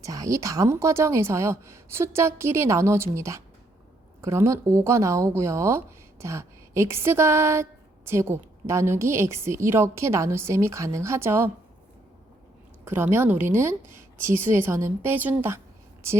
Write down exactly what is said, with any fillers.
자, 이 다음 과정에서요. 숫자끼리 나눠줍니다. 그러면 오가 나오고요. 자, x가 제곱 나누기 x 이렇게 나눗셈이 가능하죠. 그러면 우리는 지수에서는 빼준다. 즉